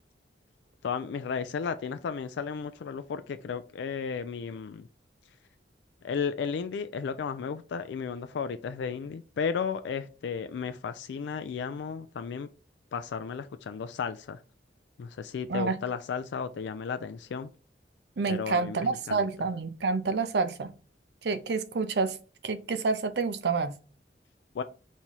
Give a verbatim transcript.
Todas mis raíces latinas también salen mucho a la luz porque creo que eh, mi, mm, el, el indie es lo que más me gusta y mi banda favorita es de indie, pero este, me fascina y amo también pasármela escuchando salsa. No sé si te gusta la salsa o te llame la atención, Me pero a mí encanta me la salsa, encanta. me encanta la salsa. ¿Qué, qué escuchas? ¿Qué, qué salsa te gusta más?